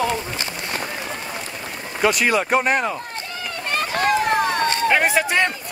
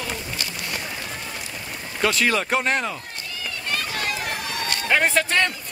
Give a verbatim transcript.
Go Sheila, go Nano. Hey, Mister Tim.